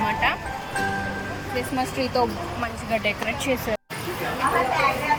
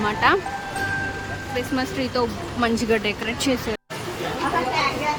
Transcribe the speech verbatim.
అన్నమాట. క్రిస్మస్ ట్రీతో మంచిగా డెకరేట్ చేశారు.